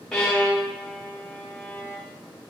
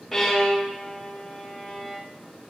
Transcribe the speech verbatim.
(no speech)